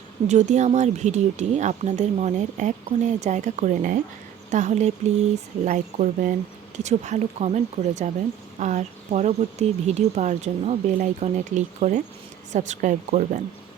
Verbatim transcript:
যদি আমার ভিডিওটি আপনাদের মনের এক কোণে জায়গা করে নেয় তাহলে প্লিজ লাইক করবেন, কিছু ভালো কমেন্ট করে যাবেন আর পরবর্তী ভিডিও পাওয়ার জন্য বেল আইকনে ক্লিক করে সাবস্ক্রাইব করবেন।